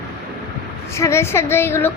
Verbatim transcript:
সাদা সাদা এগুলো